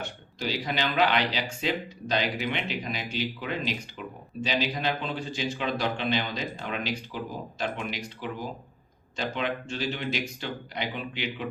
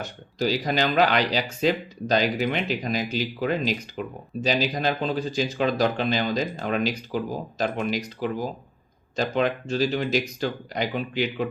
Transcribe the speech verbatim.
আসবে। তো এখানে আমরা আই অ্যাকসেপ্ট দ্য এগ্রিমেন্ট এখানে ক্লিক করে নেক্সট করব। দেন এখানে আর কোনো কিছু চেঞ্জ করার দরকার নেই আমাদের, আমরা নেক্সট করব, তারপর নেক্সট করব। তারপর যদি তুমি ডেস্কটপ আইকন ক্রিয়েট করতে